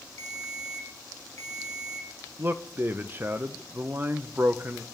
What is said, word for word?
"Look," David shouted, "the line's broken.